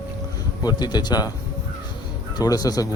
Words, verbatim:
वरती त्याच्या थोडंसं असं